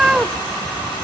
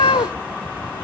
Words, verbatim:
(no speech)